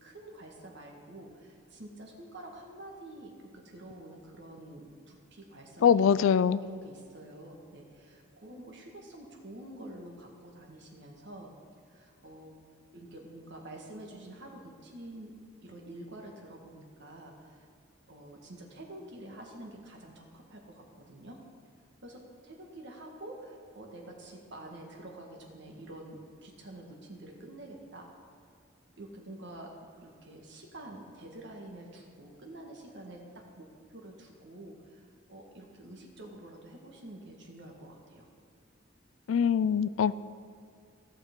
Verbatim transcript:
큰 괄사 말고 진짜 손가락 한 마디 그렇게 들어오는 그런 두피 어, 괄사도 맞아요. 그런 게 있어요. 네. 고런 거 휴대성 좋은 걸로 갖고 다니시면서 어 이렇게 뭔가 말씀해 주신 하루 루틴 이런 일과를 들어보니까 어 진짜 퇴근길에 하시는 게 가장 적합할 것 같거든요. 그래서 퇴근길에 하고 어 '내가 집 안에 들어가기 전에 이런 귀찮은 루틴들을 끝내겠다.' 이렇게 뭔가 이렇게 시간 데드라인을 두고 끝나는 시간에 딱 목표를 두고 어 이렇게 의식적으로라도 해 보시는 게 중요할 것 같아요. 음. 어